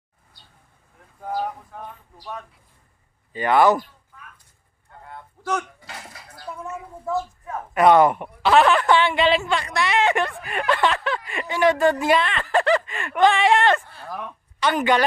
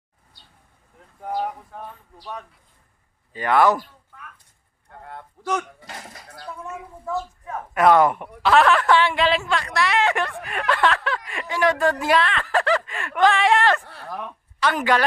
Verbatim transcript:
Ako sa lubad. Yaw. Udod. Yaw. Ah, ang galing Pakdayos. Inudod nga. Wayos. Ang galing.